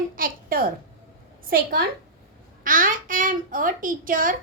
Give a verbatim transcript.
actor. Second, I am a teacher